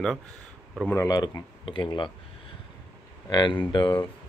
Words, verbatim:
ரொம்ப நல்லாயிருக்கும். ஓகேங்களா? அண்ட்